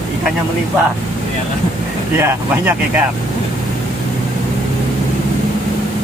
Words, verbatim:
Ikannya melimpah. Iya, banyak ikan.